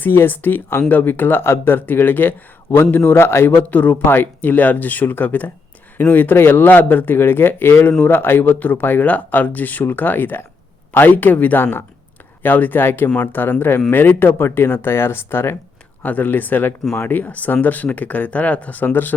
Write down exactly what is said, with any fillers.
C S T ಅಂಗವಿಕಲ ಅಭ್ಯರ್ಥಿಗಳಿಗೆ ಒಂದು ನೂರ ಐವತ್ತು ರೂಪಾಯಿ ಇಲ್ಲಿ ಅರ್ಜಿ ಶುಲ್ಕವಿದೆ. ಇನ್ನು ಇತರ ಎಲ್ಲ ಅಭ್ಯರ್ಥಿಗಳಿಗೆ ಏಳುನೂರ ಐವತ್ತು ರೂಪಾಯಿಗಳ ಅರ್ಜಿ ಶುಲ್ಕ ಇದೆ. ಆಯ್ಕೆ ವಿಧಾನ ಯಾವ ರೀತಿ ಆಯ್ಕೆ ಮಾಡ್ತಾರೆ ಅಂದರೆ, ಮೆರಿಟ್ ಪಟ್ಟಿಯನ್ನು ತಯಾರಿಸ್ತಾರೆ, ಅದರಲ್ಲಿ ಸೆಲೆಕ್ಟ್ ಮಾಡಿ ಸಂದರ್ಶನಕ್ಕೆ ಕರೀತಾರೆ ಅಥವಾ ಸಂದರ್ಶನ